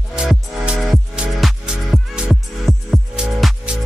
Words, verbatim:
(no speech)